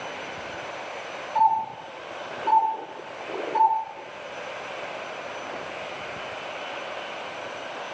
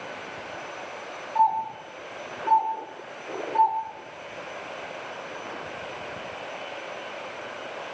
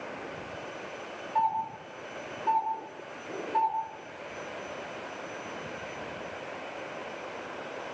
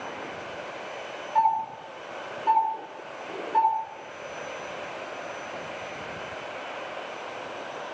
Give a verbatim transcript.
(no speech)